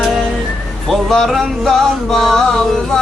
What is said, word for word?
Kollarından bağlar.